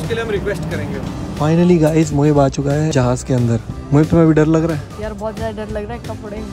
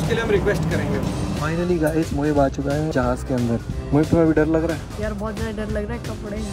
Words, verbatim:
उसके लिए हम रिक्वेस्ट करेंगे। फाइनली गाइस मोहिब आ चुका है जहाज के अंदर। मोहिब तुम्हें भी डर लग रहा है? यार बहुत ज्यादा डर लग रहा है, कब पड़ेगा।